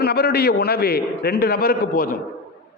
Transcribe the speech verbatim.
நபருடைய உணவே ரெண்டு நபருக்கு போதும்.